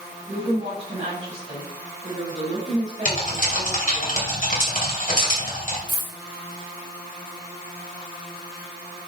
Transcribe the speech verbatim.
Reuben watched him anxiously, for there was a look in his face.